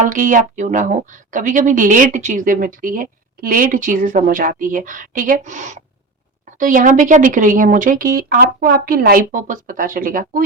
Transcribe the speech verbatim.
के ही आप क्यों ना हो, कभी कभी लेट चीजें मिलती है, लेट चीजें समझ आती है, ठीक है। तो यहाँ पे क्या दिख रही है मुझे कि आपको आपकी लाइफ पर्पस पता चलेगा। कोई